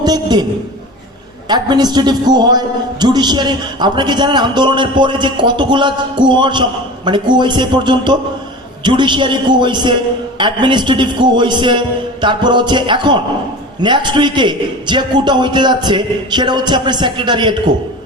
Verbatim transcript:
প্রত্যেক দিন অ্যাডমিনিস্ট্রেটিভ কু হয়, জুডিশিয়ারি। আপনারা কি জানেন আন্দোলনের পরে যে কতগুলা কু হওয়ার মানে কু হয়েছে পর্যন্ত? জুডিশিয়ারি কু হয়েছে, অ্যাডমিনিস্ট্রেটিভ কু হয়েছে, তারপর হচ্ছে এখন নেক্সট উইকে যে কুটা হইতে যাচ্ছে সেটা হচ্ছে আপনার সেক্রেটারিয়েট কু।